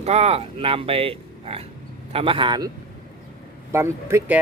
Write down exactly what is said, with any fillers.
ก็นำไปทำอาหารตำพริกแกง